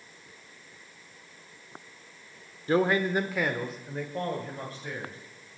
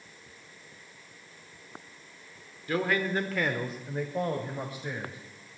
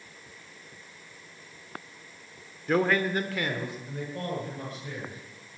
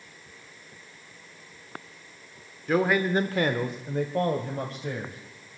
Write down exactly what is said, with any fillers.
Joe handed them candles, and they followed him upstairs.